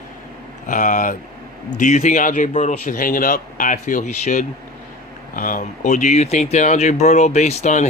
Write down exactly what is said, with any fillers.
Uh, do you think Andre Berto should hang it up? I feel he should. Um, or do you think that Andre Berto, based on